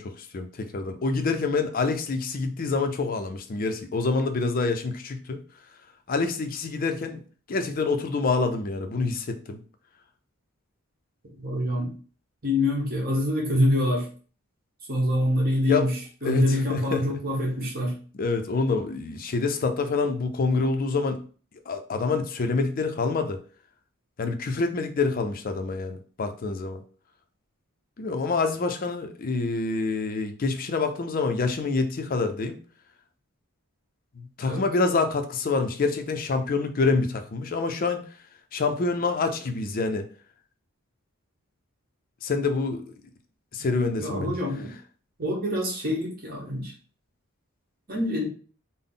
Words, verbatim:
çok istiyorum tekrardan. O giderken ben Alex'le ikisi gittiği zaman çok ağlamıştım gerçekten. O zaman da biraz daha yaşım küçüktü. Alex'le ikisi giderken gerçekten oturdum ağladım yani. Bunu hissettim. Hocam bilmiyorum ki. Aziz'e de kötü diyorlar. Son zamanları iyi Ya değilmiş. evet. Gönderirken falan çok laf etmişler. Evet, onun da şeyde statta falan bu kongre olduğu zaman a- adama söylemedikleri kalmadı. Yani bir küfür etmedikleri kalmıştı adama yani baktığın zaman. Bilmiyorum ama Aziz Başkan'ı eee, geçmişine baktığımız zaman yaşımın yettiği kadar diyeyim. Takıma Evet. biraz daha katkısı varmış. Gerçekten şampiyonluk gören bir takımmış ama şu an şampiyonluğa aç gibiyiz yani. Sen de bu Ya serüvendesin bence. hocam o biraz şeylik ya bence. Bence